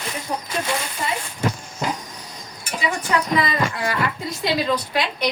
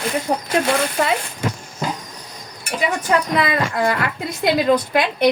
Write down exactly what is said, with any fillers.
এটা সবচেয়ে বড় সাইজ। এটা হচ্ছে আপনার আটত্রিশ সেমি রোস্ট প্যান।